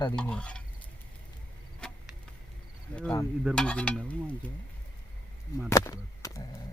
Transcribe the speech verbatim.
tadinya. Ider mungkin enggak manja. Mantap.